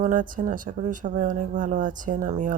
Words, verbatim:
কেমন আছেন? আশা করি সবাই অনেক ভালো আছেন। আমি